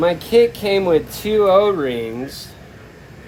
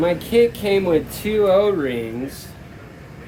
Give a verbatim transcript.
My kit came with two O-rings.